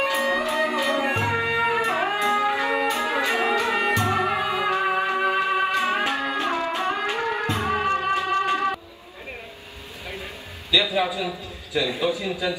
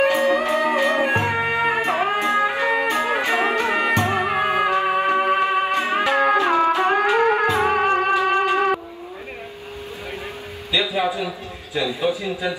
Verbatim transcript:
tiếp theo chương trình tôi xin trân